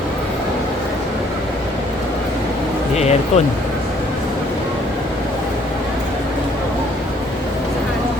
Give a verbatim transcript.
May aircon.